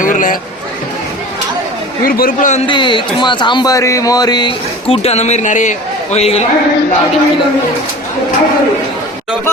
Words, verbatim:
ஊரில் இவர் பொறுப்பில் வந்து சும்மா சாம்பார் மோர் கூட்டு அந்த மாதிரி நிறைய வகைகள்